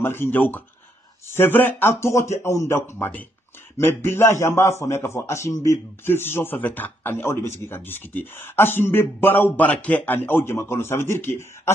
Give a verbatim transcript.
malkin jawuka c'est vrai a togote aunda kumade mais billahi amba fa meka fo asimbe décision fa veta ani aw de besiki ka discuter asimbe baraw barake ani aw jama kono ça veut dire que